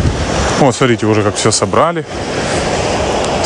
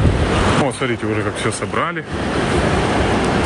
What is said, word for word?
Вот, смотрите, уже как все собрали.